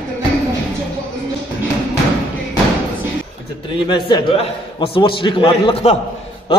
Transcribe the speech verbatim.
انت تريني مع السعد ما صورتش لكم هاد اللقطه.